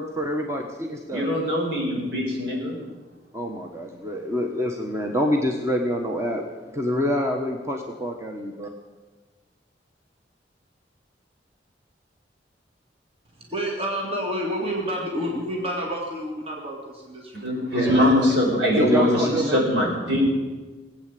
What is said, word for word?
for everybody seeking stuff. You don't know me, you bitch nigga. Oh my gosh, Ray. Look, listen, man. Don't be disrespecting me on no app. Because in reality, I really punched the fuck out of you, bro. Wait, uh, no, wait, wait, we were not, we, we not about to, we were not about this in this room. His mama sucked, like, your mama sucked my dick.